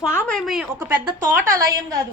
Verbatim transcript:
Form ఏమి ఒక పెద్ద తోట అలా ఏం కాదు.